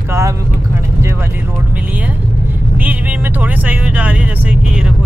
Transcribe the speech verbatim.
car बिल्कुल खड़ंजे वाली road मिली है, बीच बीच में थोड़ी सही हो जा रही है, जैसे कि ये देखो